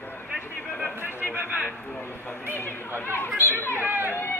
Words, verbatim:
Wcześniej bebe, wcześniej bebe!